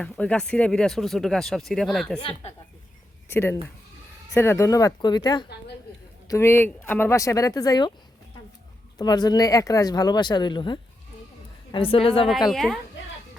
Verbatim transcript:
ওই গাছ ছিঁড়ে বিড়ে ছোটো ছোটো গাছ সব ছিঁড়ে ফেলাইতেছে ছিঁড়েন না সেটা ধন্যবাদ কবিতা তুমি আমার বাসায় বেড়াতে যাইও তোমার জন্য একরাশ ভালোবাসা রইল হ্যাঁ আমি চলে যাবো কালকে